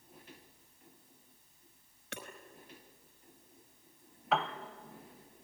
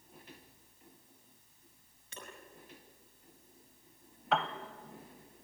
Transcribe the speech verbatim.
(no speech)